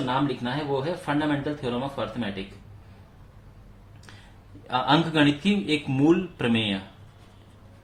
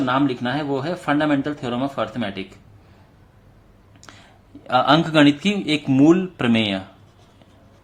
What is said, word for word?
नाम लिखना है वो है फंडामेंटल थ्योरम ऑफ अर्थमेटिक, अंकगणित की एक मूल प्रमेय।